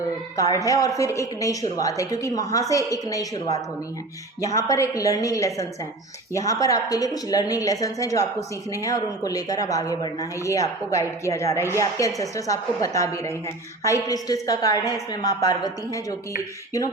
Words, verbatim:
Card है और फिर एक नई शुरुआत है, क्योंकि वहाँ से एक नई शुरुआत होनी है। यहाँ पर एक लर्निंग लेसन्स हैं, यहाँ पर आपके लिए कुछ लर्निंग लेसन्स हैं जो आपको सीखने हैं और उनको लेकर अब आगे बढ़ना है। ये आपको गाइड किया जा रहा है, ये आपके एंसेस्टर्स आपको बता भी रहे हैं। हाई प्रीस्टेस का कार्ड है, इसमें माँ पार्वती हैं जो कि यू नो